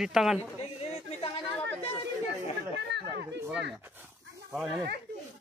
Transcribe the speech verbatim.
Di tangan. Di tangan yang apa?